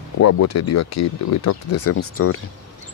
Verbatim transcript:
who aborted your kid. We talked the same story.